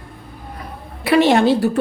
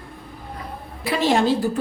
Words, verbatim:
এখানে আমি দুটো